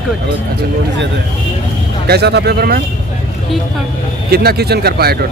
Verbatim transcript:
अच्छा, कैसा था पेपर मैम? ठीक था। कितना क्वेश्चन कर पाए टोटल?